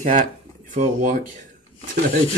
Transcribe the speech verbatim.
cat for a walk today.